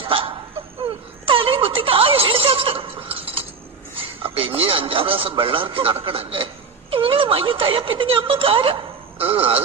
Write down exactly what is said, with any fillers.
തലേ കുത്തി കായ ചത്തു. അപ്പൊ ഇനി അഞ്ചാറ് ദിവസം വെള്ളമിറക്കി നടക്കണല്ലേ? നിങ്ങള് മയ്യത്തായ പിന്നെ ഞമ്മക്കാരാ?